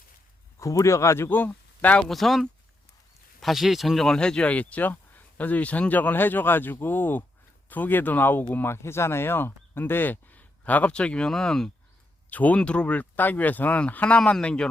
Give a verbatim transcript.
구부려 가지고 따고선 다시 전정을 해줘야겠죠. 그래서 이 전정을 해줘 가지고 두 개도 나오고 막 하잖아요. 근데 가급적이면은 좋은 두릅을 따기 위해서는 하나만 남겨